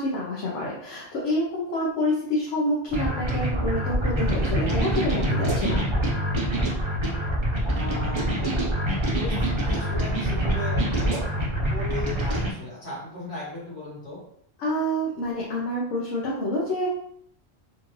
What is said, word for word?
তামাশা করে। তো এরকম কোনো পরিস্থিতির সম্মুখীন আপনাকে মূলত হতে হয়েছিল, তাই না? যেটা বলতে চাচ্ছিলাম। পরিস্থিতি আসলে আমি সেভাবে পড়ি নাই আসলে। আচ্ছা আপনি প্রশ্নটা আরেকবার একটু বলেন তো? আ মানে আমার প্রশ্নটা হলো যে